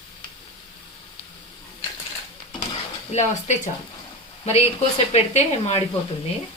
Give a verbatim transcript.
ఇలా వస్తే చాలు, మరి ఎక్కువసేపు పెడితే మాడిపోతుంది.